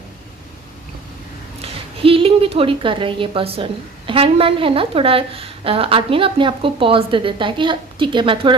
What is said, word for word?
Healing भी थोड़ी कर रही है ये पर्सन। हैंगमैन है ना, थोड़ा आदमी ना अपने आप को पॉज दे देता है कि ठीक है मैं थोड़ा